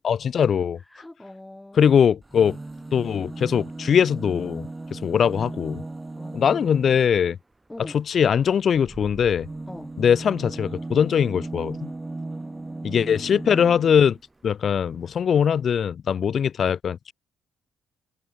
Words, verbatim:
어 진짜로. 어. 그리고 어, 또 계속 주위에서도 계속 오라고 하고. 나는 어. 근데 아 어. 좋지, 안정적이고 좋은데 어. 내 삶 자체가 그 도전적인 걸 좋아하거든. 이게 실패를 하든 약간 뭐 성공을 하든 난 모든 게 다 약간